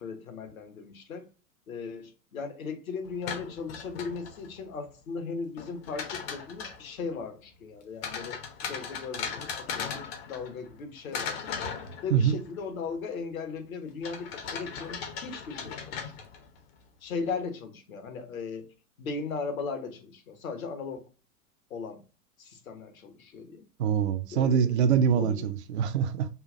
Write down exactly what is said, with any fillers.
böyle temellendirmişler. Ee, yani elektriğin dünyada çalışabilmesi için aslında henüz bizim fark etmediğimiz bir şey varmış dünyada. Yani böyle gözle görmediğimiz dalga gibi bir şey var. Ve bir şekilde o dalga engellenebiliyor ve dünyadaki elektronik hiçbir şey şeylerle çalışmıyor. Hani e, beyinli arabalarla çalışmıyor. Sadece analog olan sistemler çalışıyor diye. Oo, sadece ee, Lada Nivalar çalışıyor.